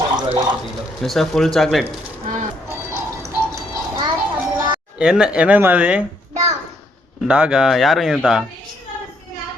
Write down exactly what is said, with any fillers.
மிஸ்ஸா full chocolate. என்ன என்ன மாதிரி டாகா? யாரும் இருந்தா